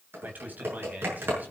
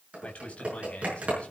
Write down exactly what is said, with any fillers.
I twisted my hands.